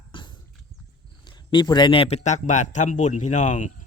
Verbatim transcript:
มีผู้ใดแน่ไปตักบาตรทำบุญพี่น้อง